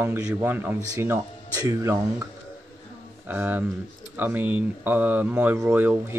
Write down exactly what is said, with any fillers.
long as you want, obviously not too long. Um, I mean, uh, my Royal, he